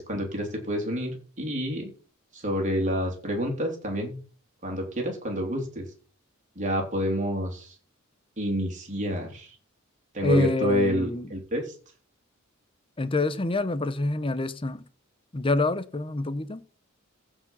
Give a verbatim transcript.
Cuando quieras te puedes unir. Y sobre las preguntas también, cuando quieras, cuando gustes, ya podemos iniciar. Tengo abierto el, Eh, el test. entonces, genial, me parece genial esto. ¿Ya lo abres? Espera un poquito.